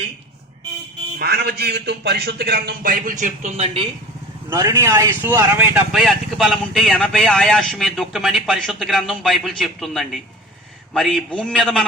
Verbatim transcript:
మానవ జీవితం పరిశుద్ధ గ్రంథం బైబిల్ చెప్తుందండి. నరుని ఆయుసు అరవై డెబ్బై, అధిక బలం ఉంటే ఎనభై, ఆయాసమే దుఃఖమని పరిశుద్ధ గ్రంథం బైబిల్ చెప్తుందండి. మరి ఈ భూమి మీద మనం